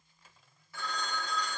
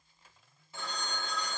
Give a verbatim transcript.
(no speech)